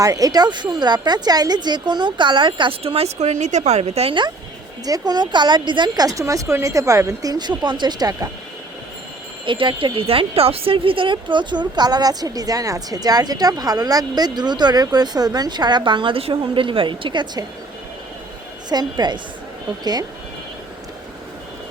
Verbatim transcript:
আর এটাও সুন্দর, আপনারা চাইলে যে কোনো কালার কাস্টমাইজ করে নিতে পারবে, তাই না? যে কোনো কালার ডিজাইন কাস্টমাইজ করে নিতে পারবেন। তিনশো পঞ্চাশ টাকা। এটা একটা ডিজাইন, টপসের ভিতরে প্রচুর কালার আছে, ডিজাইন আছে। যার যেটা ভালো লাগবে দ্রুত অর্ডার করে ফেলবেন, সারা বাংলাদেশে হোম ডেলিভারি, ঠিক আছে? Same price. ওকে,